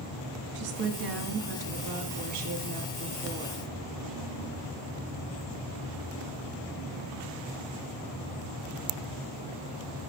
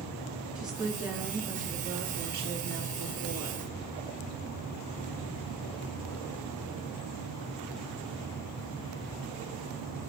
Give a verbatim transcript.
She slid down onto the rug where she had knelt before.